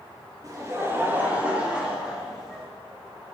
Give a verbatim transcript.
(no speech)